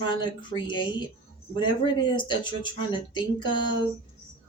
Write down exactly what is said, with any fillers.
trying to create, whatever it is that you're trying to think of,